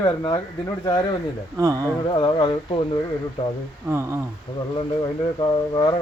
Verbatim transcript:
ഇതിനോട് ചാര വന്നില്ലേ ഇപ്പൊ വന്ന് ഒരു ഇട്ടോ അത് വെള്ളം ഉണ്ട് അതിന്റെ വേറെ